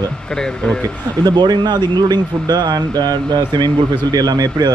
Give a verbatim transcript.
கிடையாது. ஓகே, இந்த போர்டிங்னா அது including food and swimming pool facility எல்லாமே எப்படி